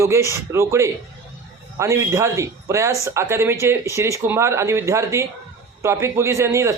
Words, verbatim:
योगेश रोकडे आणि विद्यार्थी, प्रयास अकादमीचे शिरीष कुंभार आणि विद्यार्थी, ट्रॅफिक पोलीस यांनी